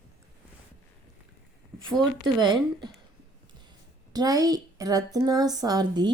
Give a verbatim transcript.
Fourth one, Tri Ratnas are the